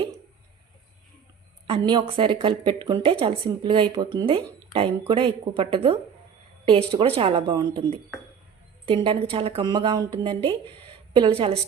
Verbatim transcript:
అన్నీ ఒకసారి కలిపి పెట్టుకుంటే చాలా సింపుల్గా అయిపోతుంది. టైం కూడా ఎక్కువ పట్టదు, టేస్ట్ కూడా చాలా బాగుంటుంది. తినడానికి చాలా కమ్మగా ఉంటుందండి. పిల్లలు చాలా